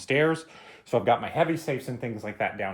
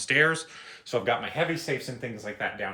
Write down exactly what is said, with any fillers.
stairs. So I've got my heavy safes and things like that down